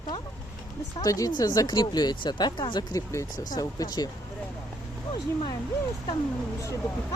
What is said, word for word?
Так. Тоді це закріплюється, так? Так. Закріплюється все так, у печі. Так. Ну, знімаємо весь, там ще допікаємо.